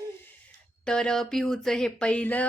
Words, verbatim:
तर पिहूचं हे पहिलं